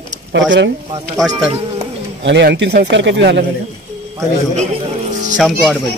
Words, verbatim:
पाँच तारीख। आणि अंतिम संस्कार कधी झाला? शाम को आठ बजे।